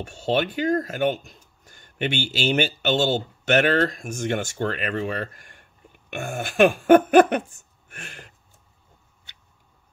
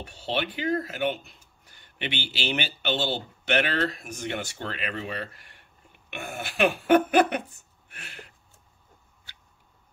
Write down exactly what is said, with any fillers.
plug here. I don't, maybe aim it a little better. This is gonna squirt everywhere. Uh,